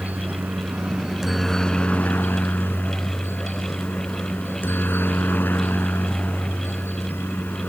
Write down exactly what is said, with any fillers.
(no speech)